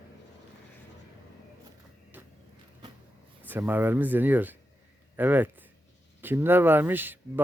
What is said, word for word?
Semaverimiz yanıyor. Evet. Kimler varmış?